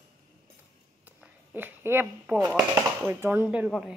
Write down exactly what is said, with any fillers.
Hey boy, we're done the